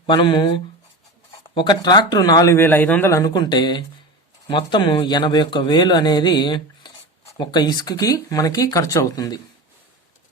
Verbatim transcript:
మనము ఒక ట్రాక్టర్ నాలుగు వేల ఐదు వందలు అనుకుంటే మొత్తము ఎనభై ఒక్క వేలు అనేది ఒక ఇసుకకి మనకి ఖర్చు అవుతుంది.